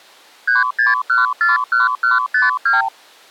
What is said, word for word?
(no speech)